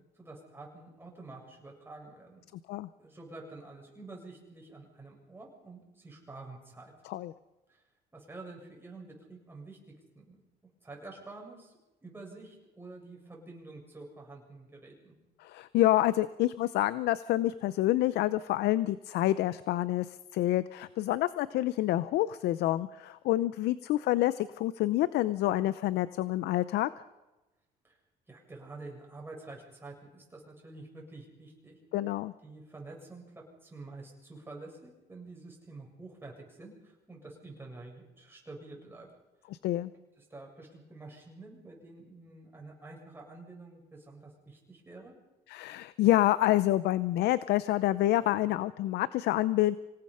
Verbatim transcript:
sodass Daten automatisch übertragen werden. Super, So bleibt dann alles übersichtlich an einem Ort und Sie sparen Zeit. toll. Was wäre denn für Ihren Betrieb am wichtigsten? Zeitersparnis, Übersicht oder die Verbindung zu vorhandenen Geräten? Ja, also ich muss sagen, dass für mich persönlich also vor allem die Zeitersparnis zählt, besonders natürlich in der Hochsaison. Und wie zuverlässig funktioniert denn so eine Vernetzung im Alltag? Ja, gerade in arbeitsreichen Zeiten ist das natürlich wirklich wichtig. Genau. Die Vernetzung klappt zumeist zuverlässig, wenn die Systeme hochwertig sind und das Internet stabil bleibt. Verstehe. Gibt es da bestimmte Maschinen, bei denen Ihnen eine einfache Anbindung besonders wichtig wäre? Ja, also beim Mähdrescher, da wäre eine automatische Anbindung